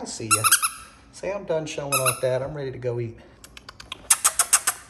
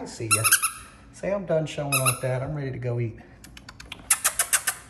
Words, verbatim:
I see ya. Say I'm done showing off that. I'm ready to go eat.